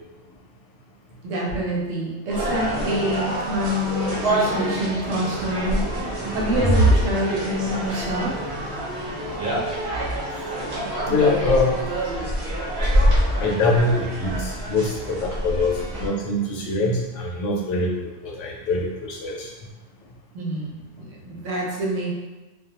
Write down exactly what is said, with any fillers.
Definitely. It's like a conversation crossword. Have you ever tried it yourself? Yeah, yeah. Uh, I dabbled with it, most watercolors, nothing too serious. I'm not very good, but I enjoy the process. Mhm. That's the main